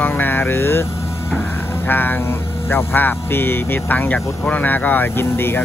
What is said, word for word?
น้องนาหรือทางเจ้าภาพที่มีตังค์อยากอุดโฆษณาก็ยินดีครับ